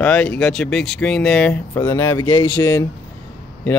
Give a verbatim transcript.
All right, you got your big screen there for the navigation.